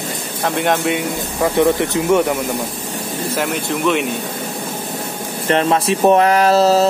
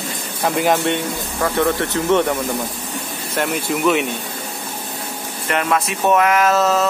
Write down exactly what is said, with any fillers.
kambing-kambing rodo-rodo jumbo teman-teman, semi jumbo ini, dan masih poel